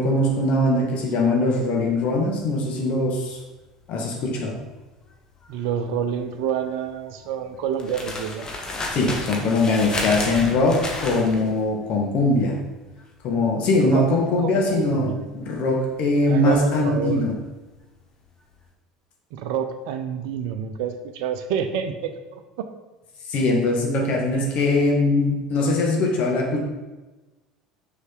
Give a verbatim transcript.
Conozco una banda que se llama Los Rolling Ruanas, no sé si los has escuchado. Los Rolling Ruanas son colombianos, ¿verdad? Sí, son colombianos que hacen rock como con cumbia. Como, sí, no con cumbia, sino rock eh, más andino. Rock andino, nunca he escuchado ese género. Sí, entonces lo que hacen es que, mm, no sé si has escuchado la